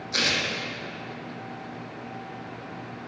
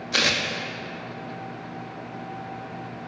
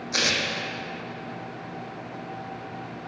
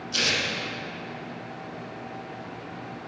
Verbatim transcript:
(no speech)